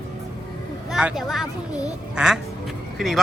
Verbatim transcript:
รอบแต่ว่าเอาพรุ่งนี้ฮะขึ้นอีก